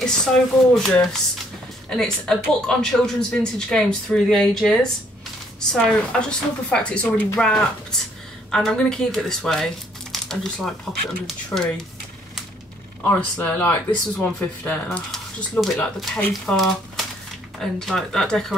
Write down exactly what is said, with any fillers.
is so gorgeous, and it's a book on children's vintage games through the ages. So I just love the fact it's already wrapped, and I'm going to keep it this way and just like pop it under the tree. Honestly, like this was one fifty, and I just love it, like the paper and like that decoration.